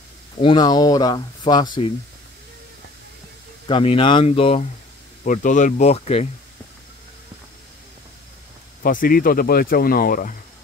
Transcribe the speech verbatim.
una hora fácil caminando por todo el bosque. Facilito te puedes echar una hora.